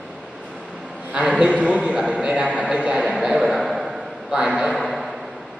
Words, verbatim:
Ai thấy Chúa như là hiện nay đang cảm thấy cha già bé rồi đó? Có ai thấy không?